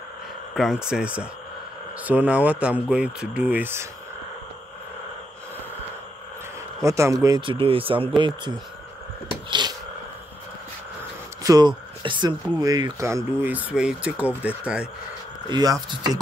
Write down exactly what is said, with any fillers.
crank sensor. So now what I'm going to do is what I'm going to do is I'm going to so a simple way you can do is when you take off the tie, you have to take